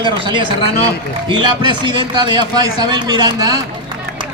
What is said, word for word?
de Rosalía Serrano y la presidenta de A F A, Isabel Miranda.